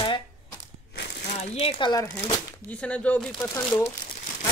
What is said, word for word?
है। हाँ, ये कलर है, जिसने जो भी पसंद हो